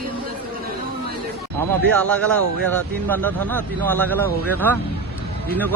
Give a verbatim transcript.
हम अभी अलग अलग हो गया था, तीन बंदा था ना, तीनों अलग अलग हो गया था, तीनों